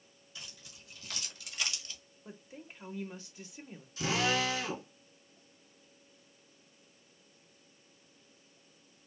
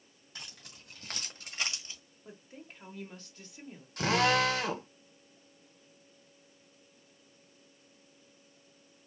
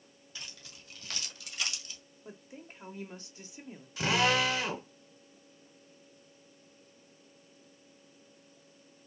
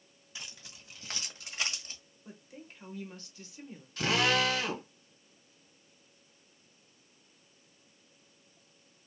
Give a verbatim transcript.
But think how he must dissimulate.